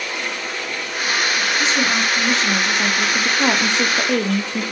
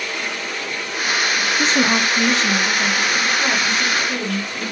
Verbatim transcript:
Listen after permission, for example, to depart and seek for aid in